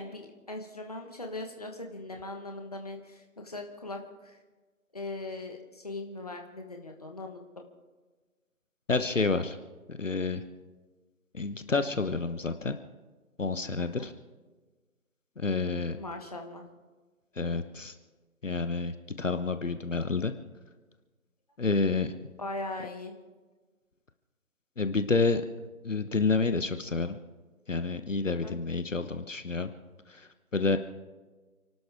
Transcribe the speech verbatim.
Bir enstrüman mı çalıyorsun yoksa dinleme anlamında mı? Yoksa kulak eee, şeyin mi var? Ne deniyordu onu unuttum. Her şey var. Ee, e, gitar çalıyorum zaten. on senedir. Ee, Maşallah. evet. Yani gitarımla büyüdüm herhalde. Ee, Bayağı iyi. e, bir de e, dinlemeyi de çok severim. Yani iyi Hı de bir hı. dinleyici olduğumu düşünüyorum. Böyle